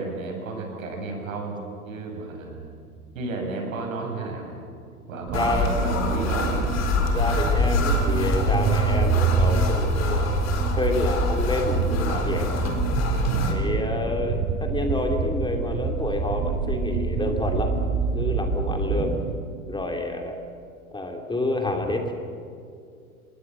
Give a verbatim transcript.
Nhà em có ngăn cản em không? Như mà như vậy thì em có nói như thế nào? Và gia gia đình em với cha mẹ em khuyên là không nên làm vậy. Thì uh, tất nhiên rồi, những người mà lớn tuổi họ vẫn suy nghĩ đơn thuần lắm, cứ làm công ăn lương rồi uh, cứ hàng đến